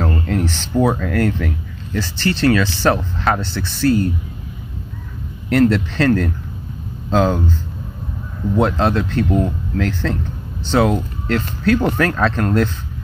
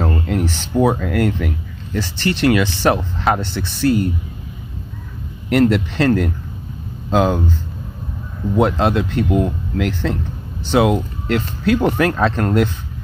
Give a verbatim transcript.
know, any sport or anything. It's teaching yourself how to succeed independent of what other people may think. So if people think I can lift